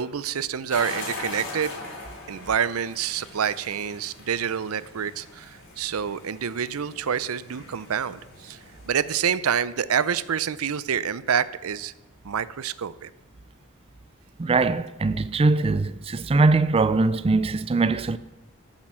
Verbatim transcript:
Global systems are interconnected, environments, supply chains, digital networks, so individual choices do compound. But at the same time, the average person feels their impact is microscopic. Right, and the truth is, systematic problems need systematic solutions.